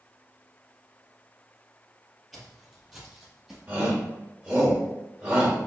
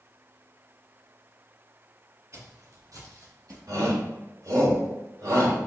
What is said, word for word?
(no speech)